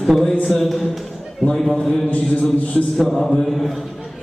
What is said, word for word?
w kolejce. No i panowie musicie zrobić wszystko, aby